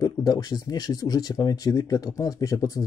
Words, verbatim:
udało się zmniejszyć zużycie pamięci Riplet o ponad pięćdziesiąt procent